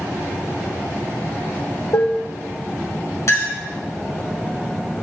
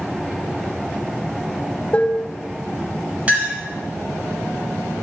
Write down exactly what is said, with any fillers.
(no speech)